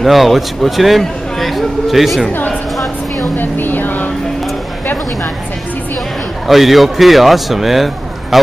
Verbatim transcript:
No, what's what's your name? Jason. Jason. Jason owns the Topsfield and the um, Beverly Market Center, C C O P. Oh, you do O P? Awesome, man.